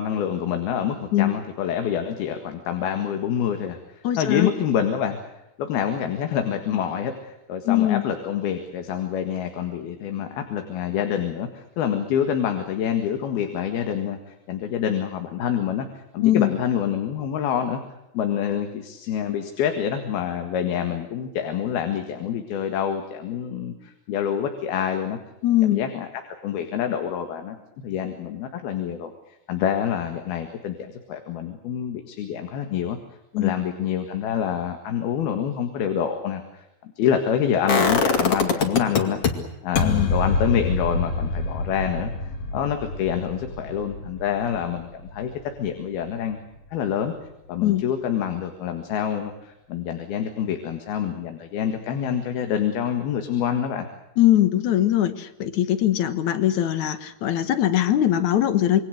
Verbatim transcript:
Năng lượng của mình nó ở mức một trăm Ừm. á, thì có lẽ bây giờ nó chỉ ở khoảng tầm ba mươi bốn mươi thôi à. Ôi Nó ở dưới mức trời! trung bình đó bạn, lúc nào cũng cảm giác là mệt mỏi hết, rồi xong rồi Ừm. áp lực công việc, rồi xong về nhà còn bị thêm, a, áp lực, à, gia đình nữa. Tức là mình chưa cân bằng được thời gian giữa công việc và gia đình, à, dành cho gia đình hoặc là bản thân của mình á. Thậm chí cái Ừm. bản thân của mình mình cũng hông có lo nữa, mình, ờ, bị s bị stress vậy đó, mà về nhà mình cũng chả muốn làm gì, chả muốn đi chơi đâu, chả muốn giao lưu với bất kỳ ai luôn á. Mình cảm Ừm. giác, a, áp lực công việc nó đã đủ rồi và nó chiếm thời gian của mình nó rất là nhiều rồi. Thành ra á là dạo này cái tình trạng sức khỏe của mình nó cũng bị suy giảm khá là nhiều á. Mình Ừm. làm việc nhiều thành ra là ăn uống đồ nó cũng không có điều độ nè, thậm chí là tới cái giờ ăn mình cũng chả thèm ăn, chả muốn ăn luôn á. À, đồ À. ăn tới miệng rồi mà còn phải bỏ ra nữa, đó, nó cực kỳ ảnh hưởng sức khỏe luôn. Thành ra á là mình cảm thấy cái trách nhiệm bây giờ nó đang khá là lớn và mình Ừm. chưa có cân bằng được làm sao mình dành thời gian cho công việc, làm sao mình dành thời gian cho cá nhân, cho gia đình, cho những người xung quanh đó bạn. Ừm, đúng rồi, đúng rồi. Vậy thì cái tình trạng của bạn bây giờ là, gọi là, rất là đáng để mà báo động rồi đó.